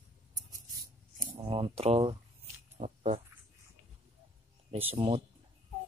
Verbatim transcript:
mengontrol apa di semut